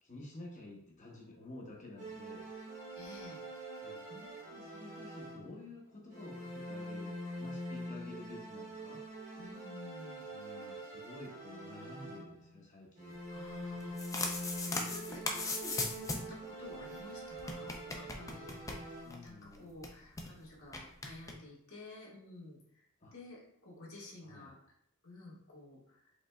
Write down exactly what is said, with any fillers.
気にしなきゃいいって単純に思うだけなので、いや、ええ。ほんとにその時どういう言葉をかけてあげようか、話聞いてあげるべきなのか、うーん。うーん、すごいこう悩んでるんですよ、最近。ああ、それそんなことありましたか？なんかこう、彼女が悩んでいて、うん。あ、で、こうご自身はい。が、うん、こう